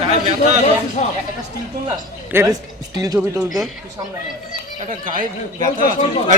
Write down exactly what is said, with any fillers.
still ছবি তুলতে